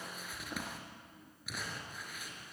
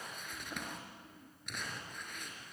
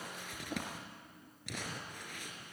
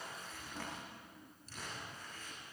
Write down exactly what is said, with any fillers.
(no speech)